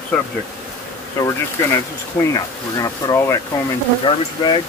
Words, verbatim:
subject. So we're just going to just clean up. We're going to put all that comb into the garbage bag.